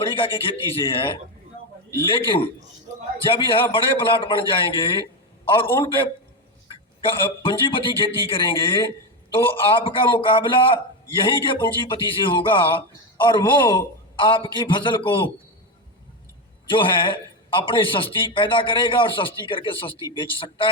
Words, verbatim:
America की खेती से है, लेकिन जब यहाँ बड़े प्लाट बन जाएंगे और उन पे पूंजीपति खेती करेंगे तो आपका मुकाबला यहीं के पूंजीपति से होगा और वो आपकी फसल को जो है अपनी सस्ती पैदा करेगा और सस्ती करके सस्ती बेच सकता है।